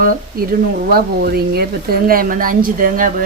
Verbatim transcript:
இருநூறுவா போகுதுங்க. இப்போ தேங்காய் வந்து அஞ்சு தேங்காய்